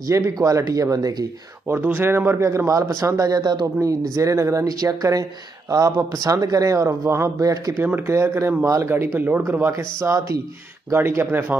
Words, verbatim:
ये भी क्वालिटी है बंदे की। और दूसरे नंबर पे अगर माल पसंद आ जाता है तो अपनी ज़ेरे निगरानी चेक करें, आप पसंद करें और वहाँ बैठ के पेमेंट क्लियर करें, माल गाड़ी पे लोड करवा के साथ ही गाड़ी के अपने फार्म